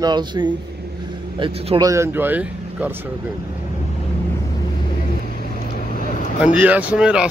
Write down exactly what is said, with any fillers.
ਨਾਲ ਅਸੀਂ ਇੱਥੇ ਥੋੜਾ ਜਿਹਾ ਇੰਜੋਏ ਕਰ ਸਕਦੇ ਹਾਂ। ਹਾਂਜੀ, ਇਸ ਸਮੇਂ